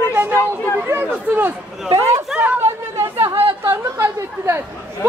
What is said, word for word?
Ne oldu biliyor musunuz? Beyaz Saray anneler de hayatlarını kaybettiler.